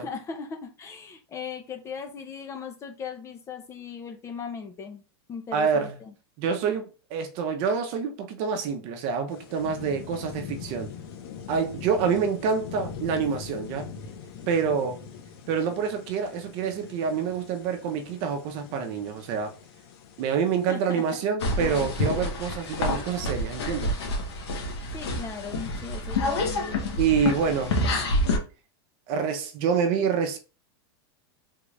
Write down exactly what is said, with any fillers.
Eh, ¿qué te iba a decir? Y digamos tú qué has visto así últimamente. A ver, Interesante. yo soy esto, yo soy un poquito más simple, o sea, un poquito más de cosas de ficción. Ay, yo, a mí me encanta la animación, ¿ya? Pero, pero no por eso quiera, eso quiere decir que a mí me gusta ver comiquitas o cosas para niños, o sea, me- a mí me encanta la animación, pero quiero ver cosas, digamos, cosas serias, ¿entiendes? Sí, claro, sí, eso está bien. Y bueno, res- yo me vi res-